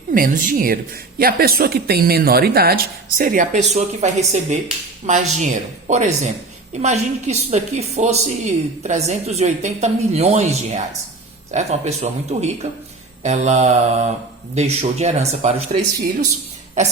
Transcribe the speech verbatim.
menos dinheiro. E a pessoa que tem menor idade seria a pessoa que vai receber mais dinheiro. Por exemplo, imagine que isso daqui fosse trezentos e oitenta milhões de reais. Certo? Uma pessoa muito rica, ela deixou de herança para os três filhos.